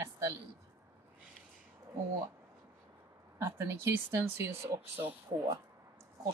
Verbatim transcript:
nästa liv. Och att den är kristen syns också på